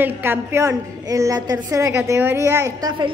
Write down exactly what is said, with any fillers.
El campeón en la tercera categoría está feliz.